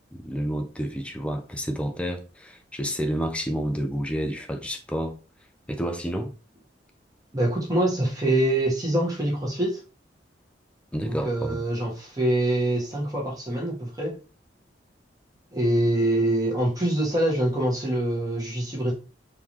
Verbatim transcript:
Le mode de vie, tu vois, un peu sédentaire. J'essaie le maximum de bouger, de faire du sport. Et toi, sinon? Bah écoute, moi, ça fait six ans que je fais du CrossFit. Donc, D'accord, pas mal. euh, j'en fais cinq fois par semaine à peu près. Et en plus de ça, là, je viens de commencer le. J'y suis